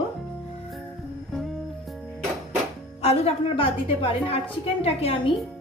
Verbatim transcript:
আলু আপনারা বাদ দিতে পারেন। আর চিকেনটাকে আমি